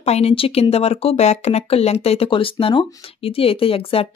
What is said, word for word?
పైనుంచి కింద వరకు బ్యాక్ నెక్ లెంగ్త్ అయితే కొలుస్తున్నాను. ఇది అయితే ఎగ్జాక్ట్